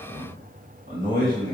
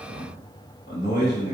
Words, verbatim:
noise